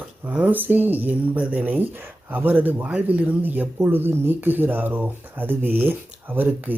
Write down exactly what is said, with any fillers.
ஆசை என்பதனை அவரது வாழ்விலிருந்து எப்பொழுது நீக்குகிறாரோ அதுவே அவருக்கு